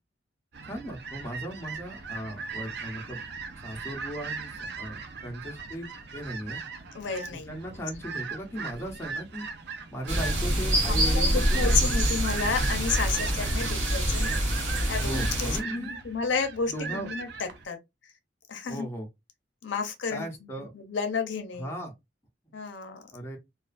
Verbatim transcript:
छान ना. मग माझं माझ्या अ, व मतलब सासूरबुवा अ, त्यांच्याशी हे नाहीये. वेळ नाही. त्यांना छान सूट होतो का की माझं असं आहे ना, की माझं दायित्व ते आई-वडील दुखवायचं नाही तुम्हाला आणि सासरच्यांना दुखवायचं नाही. हो, कारण म्हणून मी तुम तुम्हाला या गोष्टी दोघा बंधनात टाकतात. हो, हो. माफ काय करणे, असतं बदला न घेणे. हां. हां. अरे